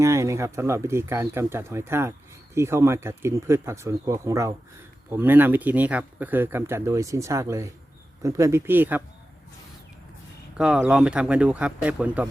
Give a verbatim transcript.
ง่ายนะครับสำหรับวิธีการกำจัดหอยทากที่เข้ามากัดกินพืชผักสวนครัวของเราผมแนะนำวิธีนี้ครับก็คือกำจัดโดยสิ้นซากเลยเพื่อนๆพี่ๆครับก็ลองไปทำกันดูครับได้ผลตอบ